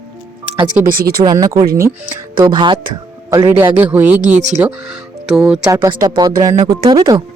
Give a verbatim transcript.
আজকে বেশি কিছু রান্না করিনি। তো ভাত অলরেডি আগে হয়ে গিয়েছিল, তো চার পাঁচটা পদ রান্না করতে হবে তো